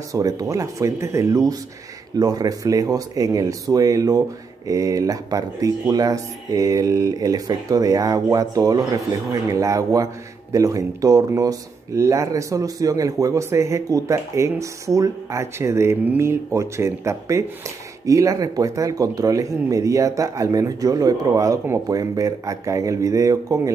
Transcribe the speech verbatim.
sobre todo las fuentes de luz, los reflejos en el suelo, eh, las partículas, el, el efecto de agua, todos los reflejos en el agua de los entornos. La resolución, el juego se ejecuta en Full H D mil ochenta p y la respuesta del control es inmediata, al menos yo lo he probado como pueden ver acá en el video con el